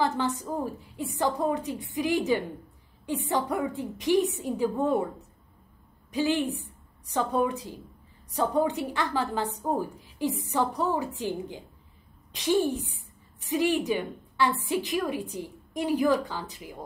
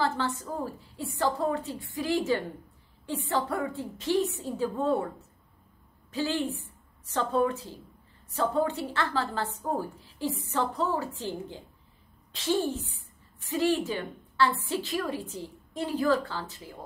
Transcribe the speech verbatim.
Masood is supporting freedom, is supporting peace in the world. Please support him. Supporting Ahmad Masood is supporting peace, freedom, and security in your country.